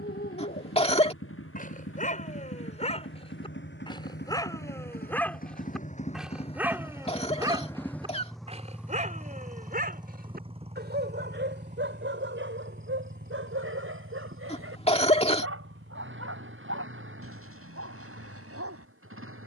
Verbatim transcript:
(no speech)